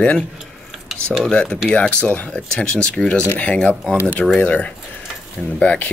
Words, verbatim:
in so that the B-axle tension screw doesn't hang up on the derailleur in the back here.